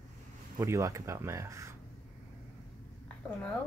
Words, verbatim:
What do you like about math? I don't know.